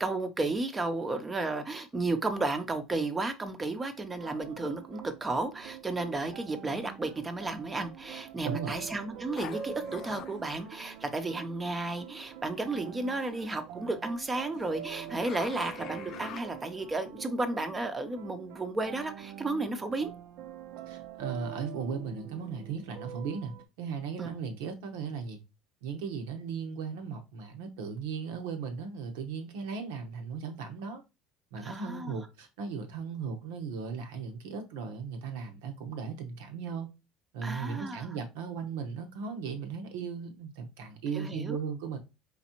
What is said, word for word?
cầu kỹ, cầu ờ, nhiều công đoạn, cầu kỳ quá, công kỹ quá cho nên là bình thường nó cũng cực khổ, cho nên đợi cái dịp lễ đặc biệt người ta mới làm mới ăn. Nè, mà Đúng rồi. tại sao nó gắn liền với ký ức tuổi thơ của bạn? Là tại vì hàng ngày bạn gắn liền với nó, đi học cũng được ăn sáng, rồi hễ lễ lạc là bạn được ăn, hay là tại vì, ờ, xung quanh bạn ở ở cái vùng vùng quê đó đó, cái món này nó phổ biến? Ờ, ở vùng quê mình thì cái món này thứ nhất là nó phổ biến nè, thứ hai nó cái Ừm, gắn liền ký ức đó có nghĩa là gì? Những cái gì nó liên quan, nó mộc mạc, nó tự nhiên ở quê mình á, rồi tự nhiên cái lấy làm thành một sản phẩm đó. Mà nó thân à, thuộc, nó vừa thân thuộc, nó gợi lại những ký ức rồi người ta làm, người ta cũng để tình cảm vô. Rồi những cái sản à, vật ở quanh mình nó có vậy mình thấy nó yêu, càng càng yêu hiểu, thêm quê hiểu. hương của mình.